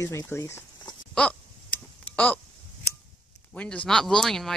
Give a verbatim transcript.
Excuse me, please. Oh! Oh! Wind is not blowing in my